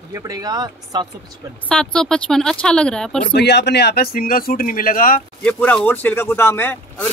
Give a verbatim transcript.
ये पड़ेगा सात सौ पचपन। सात सौ पचपन अच्छा लग रहा है। पर भैया अपने यहाँ पे सिंगल सूट नहीं मिलेगा, ये पूरा होलसेल का गोदाम है। अगर